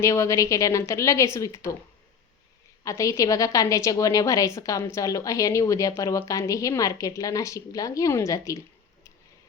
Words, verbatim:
कांदे वगैरे केल्यानंतर लगेच विकतो. आता इथे बघा कांद्याच्या गोण्या भरायचं काम चालू आहे आणि उद्या परवा कांदे हे मार्केटला नाशिकला घेऊन जातील.